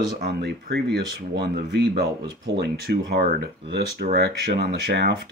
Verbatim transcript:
On the previous one, the V-belt was pulling too hard this direction on the shaft,